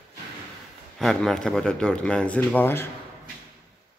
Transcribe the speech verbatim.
Hər mərtəbədə dörd mənzil var.